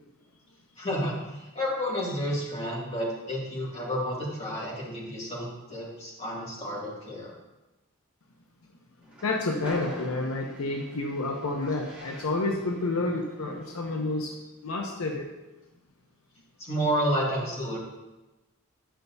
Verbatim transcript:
Everyone has their strength, but if you ever want to try, I can give you some tips on starter care. That's so kind of you. I might take you up on that. It's always good to learn from someone who's mastered it. It's more like I'm slow